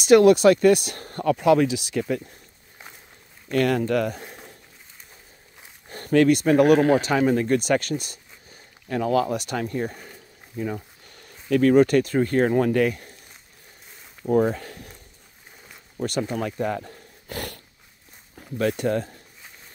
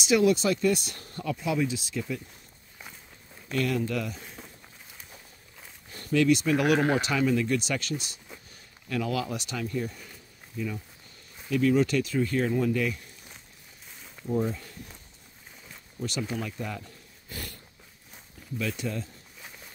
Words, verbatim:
still looks like this, I'll probably just skip it and uh, maybe spend a little more time in the good sections and a lot less time here, you know. Maybe rotate through here in one day or or something like that. But uh,